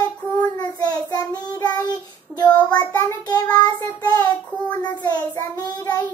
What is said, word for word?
खून से सनी रही, जो वतन के वास्ते खून से सनी रही।